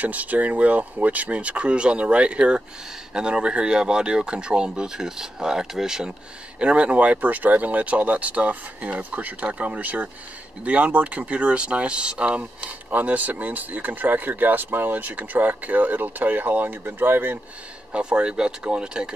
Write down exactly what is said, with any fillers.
steering wheel, which means cruise on the right here, and then over here you have audio control and Bluetooth uh, activation, intermittent wipers, driving lights, all that stuff. You know, of course, your tachometers here. The onboard computer is nice um, on this. It means that you can track your gas mileage, you can track, uh, it'll tell you how long you've been driving, how far you've got to go on a tank